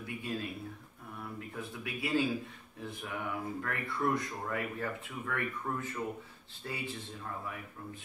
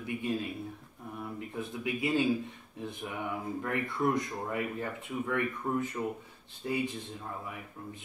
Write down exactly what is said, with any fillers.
the beginning, um, because the beginning is um, very crucial, right? We have two very crucial stages in our life, from